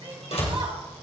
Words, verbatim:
(no speech)